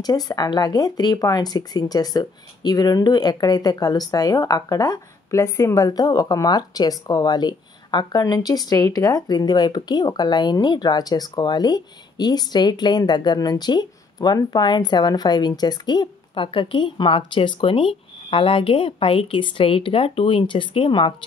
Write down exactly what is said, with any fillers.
Inches అలాగే three point six inches ఇవి రెండు ఎక్కడైతే కలుస్తాయో అక్కడ ప్లస్ సింబల్తో ఒక మార్క్ చేసుకోవాలి. అక్కడ నుంచి స్ట్రెయిట్గా క్రింది వైపుకి ఒక లైన్ని డ్రా చేసుకోవాలి. ఈ స్ట్రెయిట్ లైన్ దగ్గర నుంచి వన్ పాయింట్ సెవెన్ ఫైవ్ ఇంచెస్కి పక్కకి మార్క్ చేసుకొని అలాగే పైకి స్ట్రెయిట్గా టూ ఇంచెస్కి మార్క్